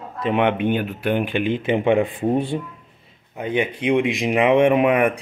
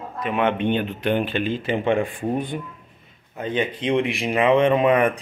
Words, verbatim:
Tem uma abinha do tanque ali, tem um parafuso. Aí aqui o original era uma